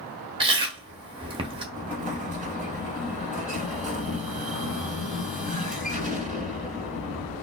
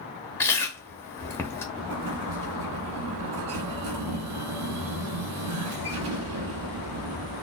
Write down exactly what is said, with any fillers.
(no speech)